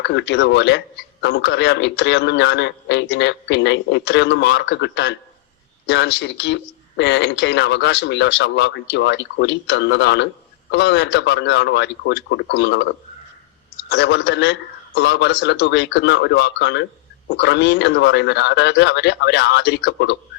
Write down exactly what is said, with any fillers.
കിട്ടിയതുപോലെ നമുക്കറിയാം ഇത്രയൊന്നും ഞാൻ ഇതിന് പിന്നെ ഇത്രയൊന്നും മാർക്ക് കിട്ടാൻ ഞാൻ ശരിക്കും എനിക്ക് അതിന് അവകാശമില്ല. പക്ഷെ അള്ളാഹു എനിക്ക് വാരിക്കോരി തന്നതാണ്. അള്ളാഹു നേരത്തെ പറഞ്ഞതാണ് വാരിക്കോരി കൊടുക്കും എന്നുള്ളത്. അതേപോലെ തന്നെ അള്ളാഹു പല സ്ഥലത്ത് ഉപയോഗിക്കുന്ന ഒരു വാക്കാണ് മുക്രമീൻ എന്ന് പറയുന്നത്. അതായത് അവര് അവരെ ആദരിക്കപ്പെടും.